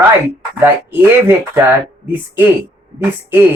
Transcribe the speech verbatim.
write the A vector, this A, this A